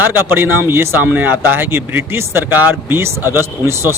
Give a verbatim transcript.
का परिणाम ये सामने आता है कि ब्रिटिश सरकार बीस अगस्त उन्नीस सौ